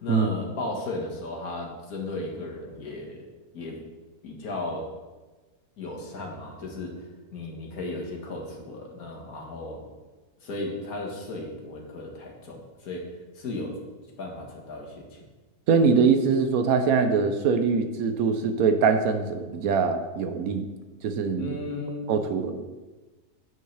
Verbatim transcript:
那报税的时候，它针对一个人也也比较友善嘛，就是你你可以有一些扣除了，那然后所以它的税也不会课得太重，所以是有办法存到一些钱。所以你的意思是说，他现在的税率制度是对单身者比较有利，就是扣除额。